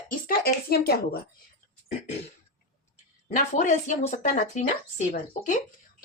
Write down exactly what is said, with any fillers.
इसका एलसीएम क्या होगा, ना फोर एलसीएम हो सकता, ना थ्री, ना सेवन। ओके,